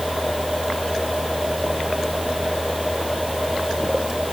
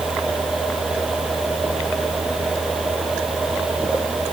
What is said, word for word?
(no speech)